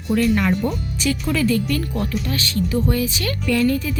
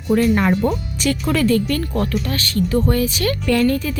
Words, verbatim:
করে নাড়বো। চেক করে দেখবেন কতটা সিদ্ধ হয়েছে। প্যানেতে